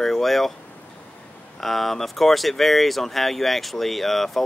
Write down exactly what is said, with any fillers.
very well. Um, of course, it varies on how you actually uh, fold